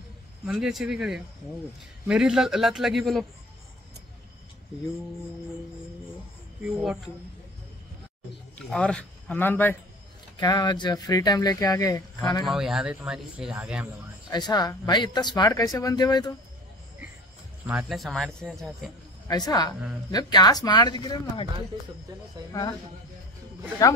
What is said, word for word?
मंदी अच्छी दिख रही है। मेरी लत लगी बोलो। You you what. और हन्नान भाई क्या आज फ्री टाइम लेके आ गए खाना? हाँ, याद है तुम्हारी इसलिए आ गए हम लोग। ऐसा भाई इतना स्मार्ट कैसे बनते भाई? तो स्मार्टनेस हमारे से चाहते हैं ऐसा। जब क्या स्मार्ट दिख रहे हो। क्या